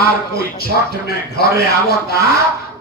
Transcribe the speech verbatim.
और कोई छठ में घरे आवता